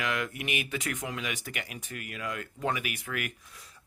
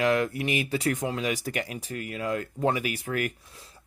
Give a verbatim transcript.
know, you need the two formulas to get into, you know, one of these three.